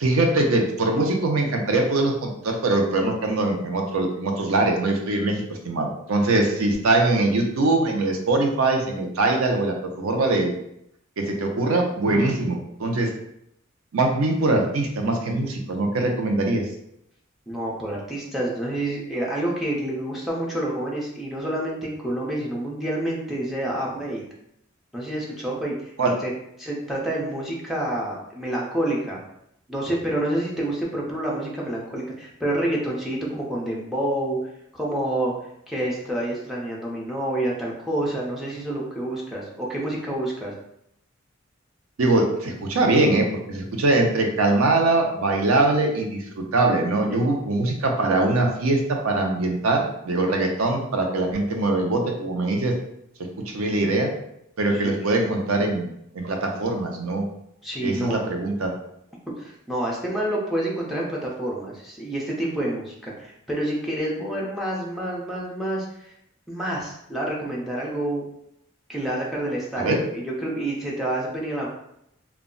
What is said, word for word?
Fíjate, de, por músicos me encantaría poderlos contratar, pero el problema es que ando en, en, otro, en otros lares, ¿no? Yo estoy en México, estimado. Entonces, si están en el YouTube, en el Spotify, en el Tidal o en la plataforma de, que se te ocurra, buenísimo. Entonces, más bien por artista, más que músico, ¿no? ¿Qué recomendarías? No, por artistas. Entonces, eh, algo que le gusta mucho a los jóvenes, y no solamente en Colombia, sino mundialmente, es a Fade. No sé si has escuchado Fade. ¿Cuál? Se, se trata de música melancólica. No sé, pero no sé si te guste, por ejemplo, la música melancólica, pero reggaetoncito como con dembow, como que estoy extrañando a mi novia, tal cosa. No sé si eso es lo que buscas, o qué música buscas. Digo, se escucha bien, ¿eh? Porque se escucha entre calmada, bailable y disfrutable, ¿no? Yo busco música para una fiesta, para ambientar, digo, reggaetón, para que la gente mueva el bote, como me dices, se escucha bien la idea, pero que les puede contar en, en plataformas, ¿no? Sí, Esa es la no. pregunta. No, a este man lo puedes encontrar en plataformas y este tipo de música. Pero si quieres mover más, más, más, más, más, le voy a recomendar algo que le va a sacar del A estadio. ver, Y yo creo que y se te va a venir a la